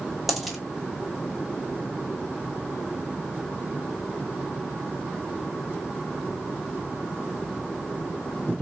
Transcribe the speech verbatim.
(no speech)